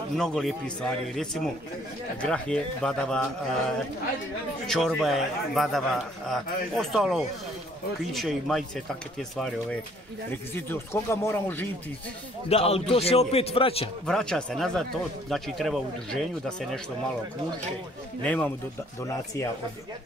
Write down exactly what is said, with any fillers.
mnogo lijepih stvari. Recimo, grah je badava, čorba je badava, ostalo piće i majice, takve te stvari, ove rekvizite, s koga moramo živiti. Da, ali to se opet vraća. Vraća se nazad, to znači treba u udruženju da se nešto malo kruže. Nemamo donacija od